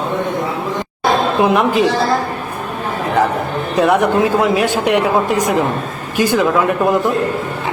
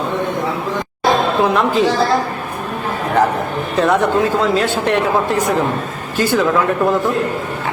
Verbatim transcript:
তোমার নাম কি? রাজা। রাজা, তুমি তোমার মেয়ের সাথে এটা করতে গেছো কেন? কি ছিল ঘটনাটা একটু বলো তো।